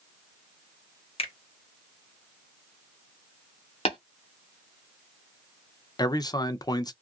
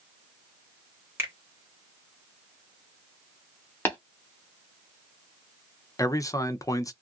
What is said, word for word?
Every sign points